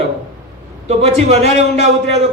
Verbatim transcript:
તો પછી વધારે ઊંડા ઉતર્યા તો